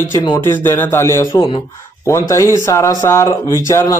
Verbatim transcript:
ची नोटीस देण्यात आली असून कोणताही सारासार विचार न